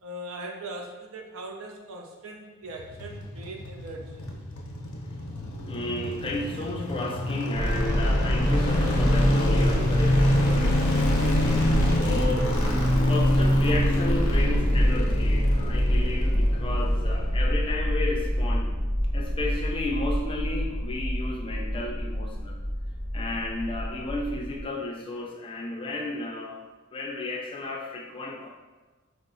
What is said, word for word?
Uh, I have to ask you that how does constant reaction drain energy? Mm, thank you so much for asking, and uh, thank you so much for that really encouraging question. So, constant reaction drains energy, I believe, because uh, every time we respond, especially emotionally, we use mental, emotional, and uh, even physical resource. And when uh, when reaction are frequent